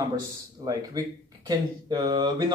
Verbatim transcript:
numbers. Like we can uh, we